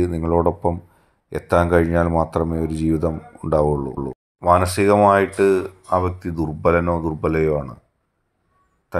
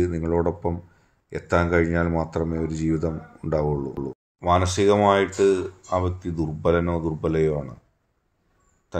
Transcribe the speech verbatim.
നിങ്ങളോടൊപ്പം എത്താൻ കഴിഞ്ഞാൽ മാത്രമേ ഒരു ജീവിതം ഉണ്ടാവുള്ളൂ. മാനസികമായിട്ട് ആ വ്യക്തി ദുർബലനോ ദുർബലയോ ആണ്.